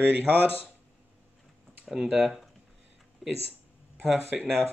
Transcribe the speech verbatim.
really hard, and uh, it's perfect now